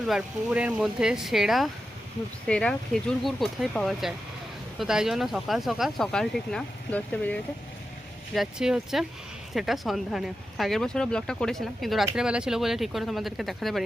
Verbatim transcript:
বারপুরের মধ্যে সেরা সেরা খেজুর গুড় কোথায় পাওয়া যায়, তো তাই জন্য সকাল সকাল সকাল ঠিক না দশটা বেজে গেছে, যাচ্ছি হচ্ছে সেটা সন্ধানে। আগের বছরও ব্লগটা করেছিলাম কিন্তু রাত্রেবেলা ছিল বলে ঠিক করে তোমাদেরকে দেখাতে পারি।